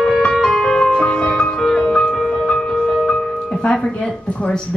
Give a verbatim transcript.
If I forget the chorus